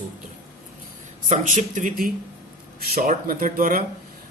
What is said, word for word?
सूत्र। संक्षिप्त विधि short method द्वारा